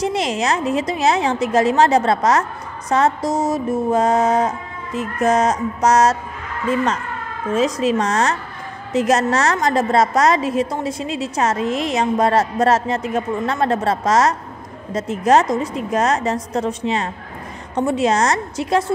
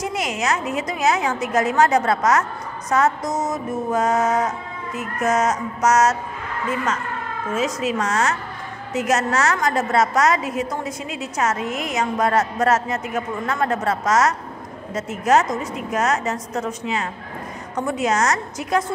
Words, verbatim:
Sini ya, dihitung ya. Yang tiga puluh lima ada berapa? satu, dua, tiga, empat, lima. Tulis lima. tiga puluh enam ada berapa? Dihitung di sini, dicari. Yang berat beratnya tiga puluh enam ada berapa? Ada tiga, tulis tiga dan seterusnya. Kemudian jika